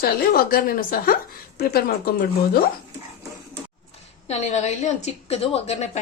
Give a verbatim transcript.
ಅಲ್ಲಿ ಒಗ್ಗರಣೆನೂ ಸಹ ಪ್ರಿಪೇರ್ ಮಾಡ್ಕೊಂಡ್ಬಿಡ್ಬೋದು. ನಾನು ಇವಾಗ ಇಲ್ಲಿ ಒಂದು ಚಿಕ್ಕದು ಒಗ್ಗರಣೆ